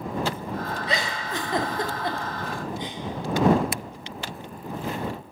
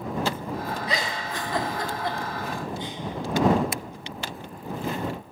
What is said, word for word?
(no speech)